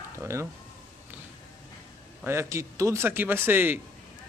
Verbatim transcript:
Tá vendo? Aí aqui, tudo isso aqui vai ser